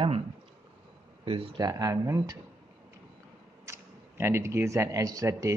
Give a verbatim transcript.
M is the element, and it gives an extra